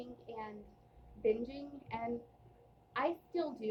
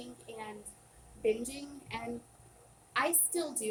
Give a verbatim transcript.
and binging, and I still do